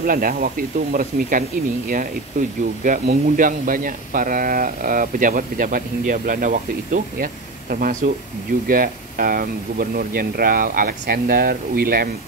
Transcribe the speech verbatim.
Belanda waktu itu meresmikan ini ya, itu juga mengundang banyak para pejabat-pejabat uh, Hindia Belanda waktu itu ya, termasuk juga um, Gubernur Jenderal Alexander Willem